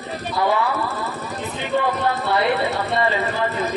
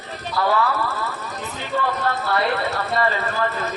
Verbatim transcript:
आवाम किसी को अपना कायद अपना रहनुमा